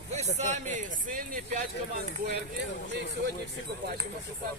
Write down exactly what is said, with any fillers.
Ви самі сильні, п'ять команд Боярки. Ми їх сьогодні всі побачимо.